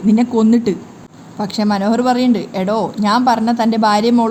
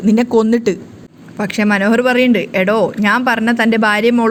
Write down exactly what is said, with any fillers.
നിന്നെ കൊന്നിട്ട്. പക്ഷെ മനോഹർ പറയുന്നുണ്ട്, എടോ ഞാൻ പറഞ്ഞ തൻ്റെ ഭാര്യ